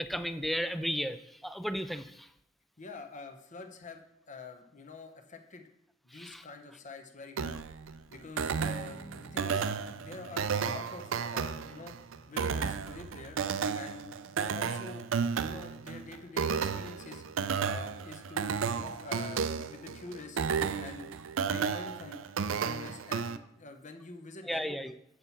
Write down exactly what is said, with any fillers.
coming there every year. Uh, what do you think? Yeah, uh, floods have uh, you know affected these kinds of sites very much because uh, the thing is there are a lot of uh, you know villagers who live there, and also you know their day-to-day experiences uh, is to talk uh, with the tourists, and they learn from the tourists, and uh, when you visit Yeah, yeah, Italy,